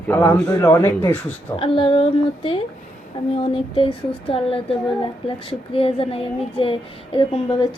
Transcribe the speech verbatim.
আলহামদুলিল্লাহ অনেকটাই সুস্থ, আল্লাহর রহমতে আমি অনেকটাই সুস্থ। আল্লাহ তাআলা লাখ লাখ শুকরিয়া জানাই আমি যে এরকম ভাবে